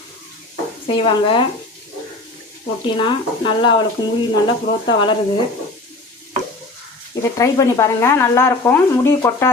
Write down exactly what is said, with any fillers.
செய்வாங்க. பொட்டினா நல்லா அவளுக்கு முடி நல்லா க்ரோத்தாக வளருது. இதை ட்ரை பண்ணி பாருங்கள், நல்லாயிருக்கும். முடி கொட்டாது.